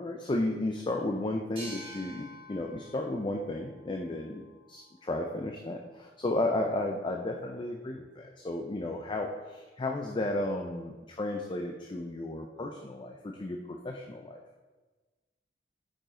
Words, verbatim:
All right. So you, you start with one thing that you, you know, you start with one thing and then s- try to finish that. So I, I, I I definitely agree with that. So, you know, how how is that um translated to your personal life or to your professional life?